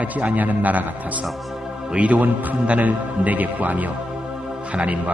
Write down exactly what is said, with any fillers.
하지 아니하는 나라 같아서 의로운 판단을 내게 구하며 하나님과